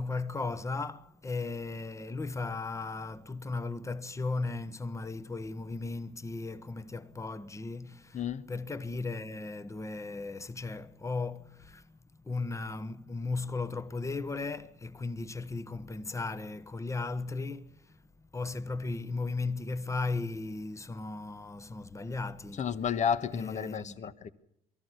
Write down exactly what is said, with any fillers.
qualcosa e lui fa tutta una valutazione, insomma, dei tuoi movimenti e come ti appoggi Mm. per capire dove, se c'è o un, un muscolo troppo debole e quindi cerchi di compensare con gli altri, o se proprio i, i movimenti che fai sono, sono sbagliati. Sono sbagliati, quindi magari vai a E, sovraccarico.